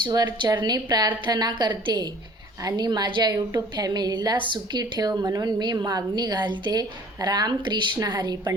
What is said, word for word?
ईश्वरचरणी प्रार्थना करते आणि माझ्या यूट्यूब फॅमिलीला सुखी ठेव म्हणून मी मागणी घालते. रामकृष्ण हरी. पण